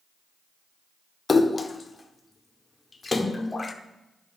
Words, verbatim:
(no speech)